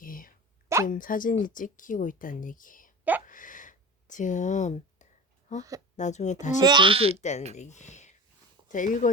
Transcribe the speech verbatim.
얘기예요. 네? 지금 사진이 찍히고 있다는 얘기예요. 네? 지금 어? 나중에 다시 네? 보실 때는 얘기예요. 자, 읽어.